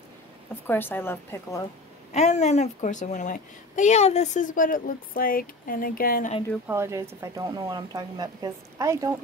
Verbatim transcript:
Of course, I love Piccolo. And then, of course, it went away. But yeah, this is what it looks like. And again, I do apologize if I don't know what I'm talking about because I don't